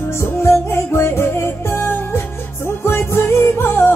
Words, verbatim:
上人的月灯，转过水无。